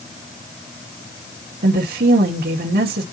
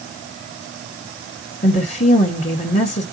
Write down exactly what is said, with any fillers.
And the feeling gave a necessary